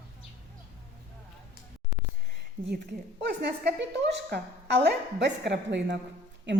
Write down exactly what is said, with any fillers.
Дітки, ось у нас капітошка, але без краплинок. І